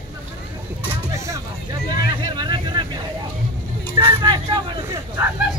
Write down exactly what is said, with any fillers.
Ya tiene la germa, rápido, rápido. ¡Salva el cámara, ¿cierto?